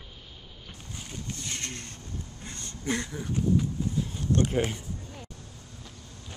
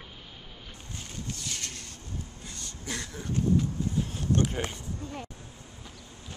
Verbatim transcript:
Okay.